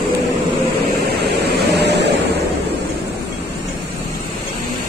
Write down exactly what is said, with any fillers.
(no speech)